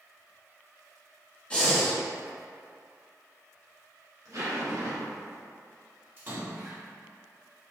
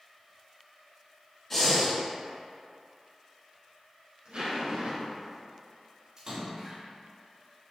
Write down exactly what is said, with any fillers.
(no speech)